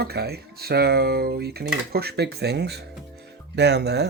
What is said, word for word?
Okay, so you can either push big things down there,